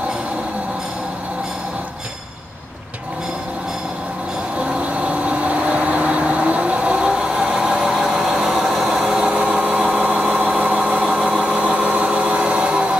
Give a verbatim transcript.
(no speech)